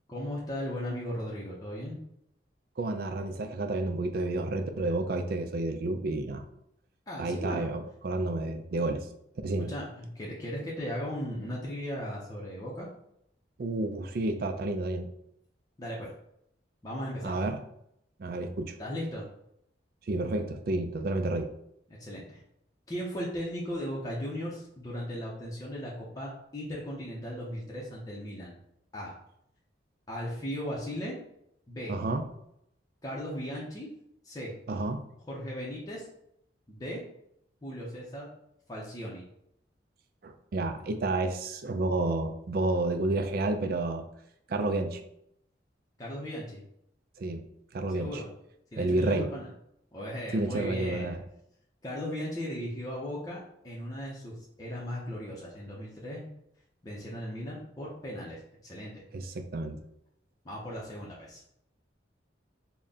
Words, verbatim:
¿Cómo está el buen amigo Rodrigo? ¿Todo bien? ¿Cómo andás, Randy? Sabes que acá está viendo un poquito de videos retro de Boca, viste que soy del club y nada. Ah, Ahí está, eh, sí. acordándome de, de goles. Sí. Escucha, ¿quieres quieres que te haga un- una trivia sobre Boca? Uh, sí, está, está lindo, está bien. Dale, pues. Vamos a A empezar. ver, a ver, escucho. ¿Estás listo? Sí, perfecto, estoy totalmente ready. Excelente. ¿Quién fue el técnico de Boca Juniors durante la obtención de la Copa Intercontinental dos mil tres ante el Milan? A. Alfio Basile. B. Ajá, Carlos Bianchi. C. ajá. Jorge Benítez. D. Julio César Falcioni. Mira, esta es un poco, un poco de cultura general, pero Carlos Bianchi. Carlos Bianchi. Sí, Carlos Bianchi. Seguro. Sin El echarle la virrey. culpa a nadie. Oye, Sin muy echarle la culpa a bien. nadie. Carlos Bianchi dirigió a Boca en una de sus eras más gloriosas. En dos mil tres vencieron al Milan por penales. Excelente. Exactamente. Vamos por la segunda vez.